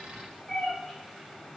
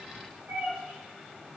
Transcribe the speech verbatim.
(no speech)